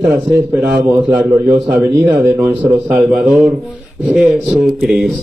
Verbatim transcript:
Esperamos la gloriosa venida de nuestro Salvador Jesucristo.